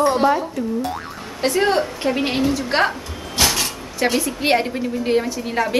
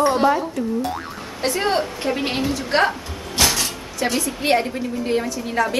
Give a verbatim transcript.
bawa batu. Lepas tu kabinet ini juga macam basically ada benda-benda yang macam ni lah.